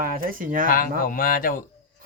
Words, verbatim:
มาใช้สิญาทางเขามาเจ้า